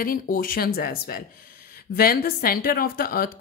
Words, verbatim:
in oceans as well. When the center of the earth